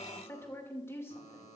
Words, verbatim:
to work and do something.